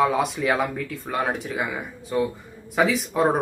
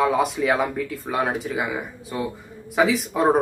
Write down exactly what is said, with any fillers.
லாஸ்ட்ல எல்லாம் பியூட்டிஃபுல்லா நடிச்சிருக்காங்க. ஸோ சதீஷ் அவரோட